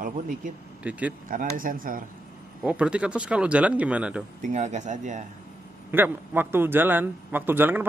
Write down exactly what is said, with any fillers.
Walaupun dikit. Dikit. Karena ada sensor. Oh, berarti terus kalau jalan gimana, Dok? Tinggal gas aja. Enggak, waktu jalan, waktu jalan kan